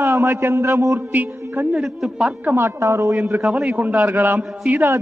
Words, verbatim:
ராமச்சந்திரமூர்த்தி கண்ணெடுத்து பார்க்க மாட்டாரோ என்று கவலை கொண்டார்களாம் சீதா